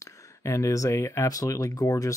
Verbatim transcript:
and is a absolutely gorgeous